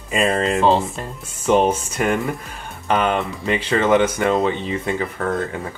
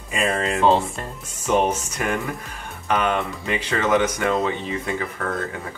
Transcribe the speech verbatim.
Erin Solston. Solston. Um, make sure to let us know what you think of her in the